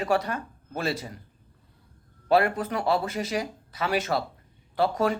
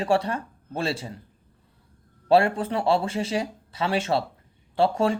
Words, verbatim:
কথা বলেছেন। পরের প্রশ্ন, অবশেষে থামে সব, তখন